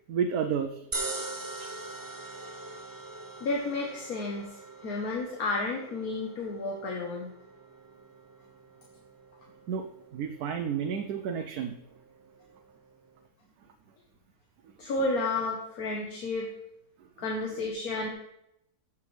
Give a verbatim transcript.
with others. That makes sense. Humans aren't meant to walk alone. No, we find meaning through connection. Through love, friendship, conversation,